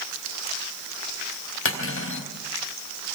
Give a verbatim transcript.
(no speech)